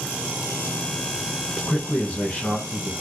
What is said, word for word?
Quickly as I shot through the